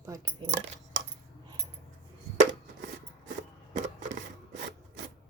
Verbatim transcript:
pakai ini.